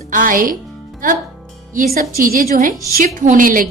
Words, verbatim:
आए तब ये सब चीजें जो है शिफ्ट होने लगी।